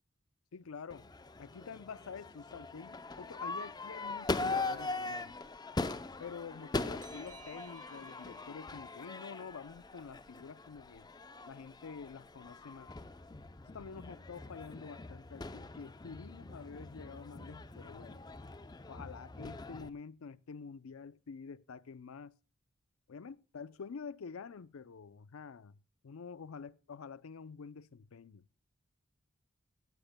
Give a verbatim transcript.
Sí, claro. Aquí también pasa eso, o sea, aquí, otro, ahí aquí hay muchos jugadores, pero como que los técnicos, los directores como que no, no, vamos con las figuras como que la gente las conoce más. Eso también nos ha estado fallando bastante, que pudimos haber llegado más lejos. Ojalá que en este momento, en este mundial, sí destaquen más. Obviamente está el sueño de que ganen, pero ajá, uno ojalá, ojalá tenga un buen desempeño.